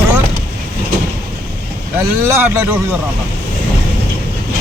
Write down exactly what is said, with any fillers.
എല്ലാ ഹെഡ്ലൈറ്റും ഓഫ് ചെയ്ത് പറഞ്ഞാൽ